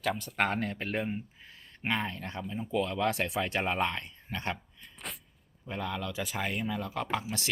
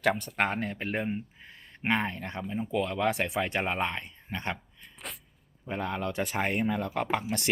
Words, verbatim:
จำสตาร์ทเนี่ยเป็นเรื่องง่ายนะครับไม่ต้องกลัวว่าสายไฟจะละลายนะครับเวลาเราจะใช่ไหมเราก็ปักมาเสีย